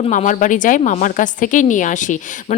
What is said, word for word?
মামার বাড়ি যাই মামার কাছ থেকেই নিয়ে আসি। মানে